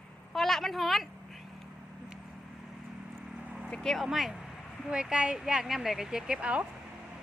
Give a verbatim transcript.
พอละมันฮ้อนจะเก็บเอาไหมด้วยไก่ย่างย่ำใดก็จะเก็บเอา